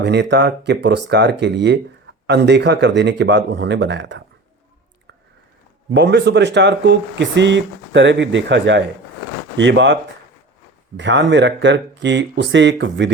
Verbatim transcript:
अभिनेता के पुरस्कार के लिए अनदेखा कर देने के बाद उन्होंने बनाया था। बॉम्बे सुपरस्टार को किसी तरह भी देखा जाए, ये बात ध्यान में रखकर कि उसे एक विदेश